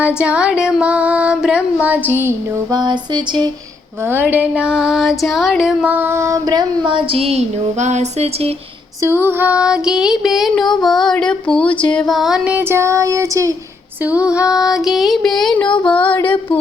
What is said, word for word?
ઝાડમાં બ્રહ્માજીનો વાસ છે, વડના ઝાડમાં બ્રહ્માજીનો વાસ છે, સુહાગી બેનો વડ પૂજવાને જાય છે, સુહાગી બેનો વડ